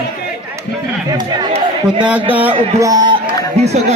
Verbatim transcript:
Punaga udwa di